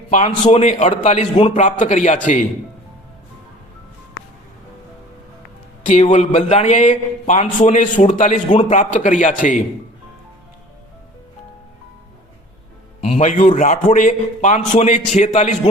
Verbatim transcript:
પાંચસો ને અડતાલીસ ગુણ પ્રાપ્ત કર્યા છે. કેવલ બલદાણિયાએ પાંચસો ને સુડતાલીસ ગુણ પ્રાપ્ત કર્યા છે. મયુર રાઠોડે પાંચસો ને છેતાલીસ ગુણ